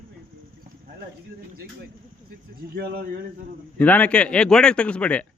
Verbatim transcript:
ನಿಧಾನಕ್ಕೆ ಏ ಗೋಡೆಗೆ ತಗಲ್ಸ್ಬೇಡಿ.